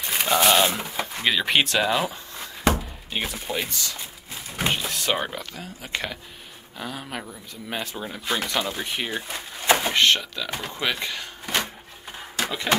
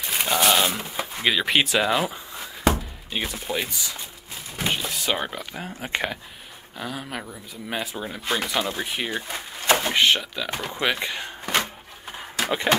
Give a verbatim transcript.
Um, you get your pizza out. You get some plates. Jeez, sorry about that. Okay. Uh, my room is a mess. We're going to bring this on over here. Let me shut that real quick. Okay.